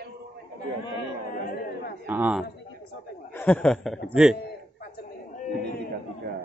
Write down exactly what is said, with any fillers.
Heeh. Nggih.